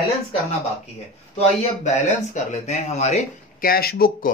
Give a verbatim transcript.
Balance करना बाकी है। तो आइए बैलेंस कर लेते हैं हमारे कैश बुक को।